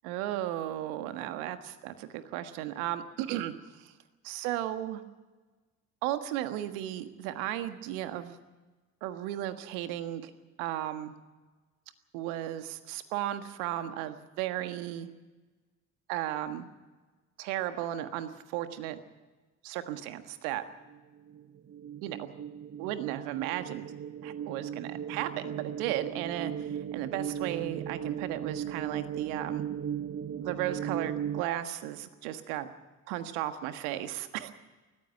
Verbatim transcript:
Oh, now that's that's a good question. Um, so ultimately, the the idea of uh, relocating um, was spawned from a very um, terrible and unfortunate circumstance that you know wouldn't have imagined was going to happen, but it did. And uh, and the best way I can put it was kind of like the um, the rose-colored glasses just got punched off my face.